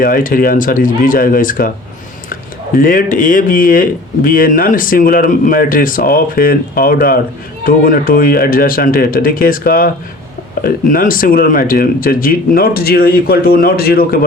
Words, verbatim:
Right है answer is B जाएगा इसका। Late A B A B a non singular matrix of A order to Guna two adjacent. तो देखिए इसका non singular matrix ji not zero equal to not zero के